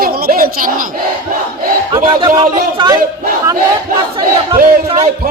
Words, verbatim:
Development চান না? আমরা ডেভেলপমেন্ট চাই, হান্ড্রেড পার্সেন্ট ডেভেলপমেন্ট চাই।